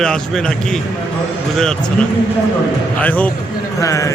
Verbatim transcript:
আসবে নাকি বোঝা যাচ্ছে না। আই হোপ হ্যাঁ